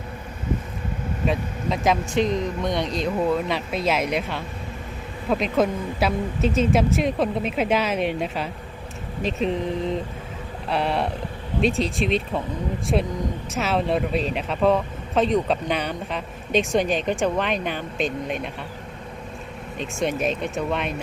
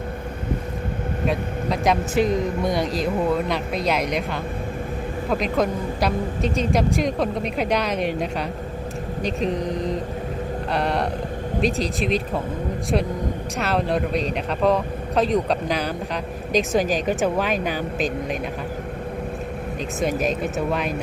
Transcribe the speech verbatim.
ก็มาจำชื่อเมืองอีกโหหนักไปใหญ่เลยค่ะพอเป็นคนจำจริงๆจำชื่อคนก็ไม่ค่อยได้เลยนะคะนี่คือวิถีชีวิตของชนชาวนอร์เวย์นะคะเพราะเขาอยู่กับน้ำนะคะเด็กส่วนใหญ่ก็จะว่ายน้ำเป็นเลยนะคะเด็กส่วนใหญ่ก็จะว่ายน้ำ